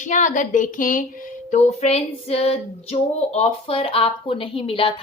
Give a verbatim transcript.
अगर देखें तो फ्रेंड्स, जो ऑफर आपको नहीं मिला था